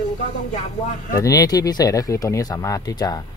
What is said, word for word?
แต่ทีนี้ที่พิเศษก็คือตัวนี้สามารถที่จะ